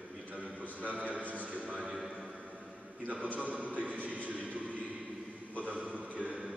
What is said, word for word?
Witamy Prozlatia, wszystkie Panie. I na początku tej dzisiejszej liturgii podam krótkie